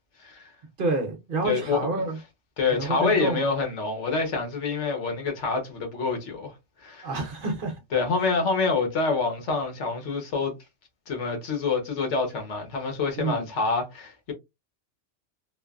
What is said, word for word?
对，然后对我茶味儿可对能会茶味也没更重有很浓，我在想是不是因为我那个茶煮的不够久。啊。对，后面后面我在网上小红书搜怎么制作制作教程嘛，他们说先把嗯茶